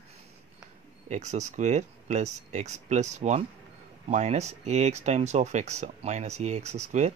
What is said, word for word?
x square plus x plus one minus ax times of x minus ax square